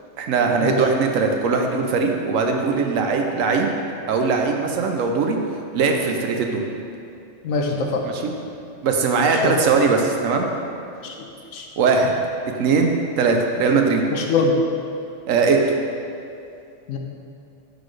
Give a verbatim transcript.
احنا هنعد واحد اتنين تلاته، كل واحد يقول فريق وبعدين نقول اللعيب لعيب او لعيب مثلا لو دوري لعب في الفرقتين دول. ماشي اتفقنا. ماشي بس معايا ثلاث ثواني بس. تمام. واحد اتنين تلاته. ريال مدريد. برشلونه. آه ايتو.